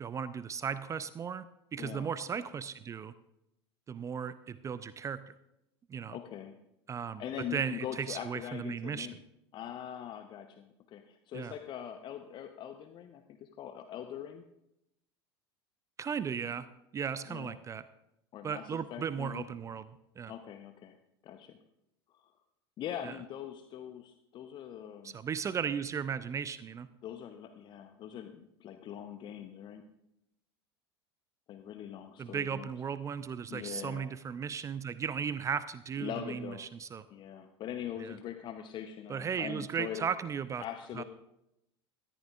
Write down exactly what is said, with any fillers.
do I wanna do the side quests more? Because the Yeah. more side quests you do, the more it builds your character, you know? Okay. Um, And but then then you it go to takes away after from the that main into mission. main. Ah, gotcha. Okay. So it's Yeah. like uh El El Elden Ring, I think it's called El Elder Ring Kinda, yeah. Yeah, it's kinda like that, or but a Mass little bit Effect, more maybe. open world, yeah. Okay, okay, gotcha. Yeah, I Yeah. mean those those those are the So but you still gotta use your imagination, you know? those are li- yeah, those are like long games, right? Like really long The big story open games. world ones where there's, like, so many Yeah. different missions, like, you don't even have to do the Love it main though. mission, so Yeah. But anyway, it was a yeah. great conversation. But Um, hey, I it was great enjoyed it. talking to you about, uh Absolutely.